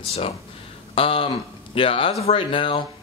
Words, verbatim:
So, um, yeah, as of right now,